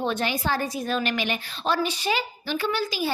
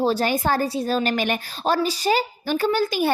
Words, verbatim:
हो जाए, सारी चीज़ें उन्हें मिलें और निश्चय उनको मिलती हैं।